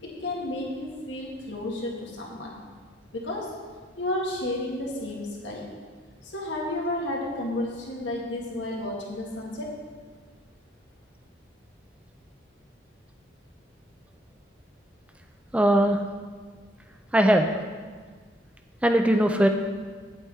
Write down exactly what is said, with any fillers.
It can make you feel closer to someone because you are sharing the same sky. So, have you ever had a conversation like this while watching the sunset? Uh, I have, and it you know, felt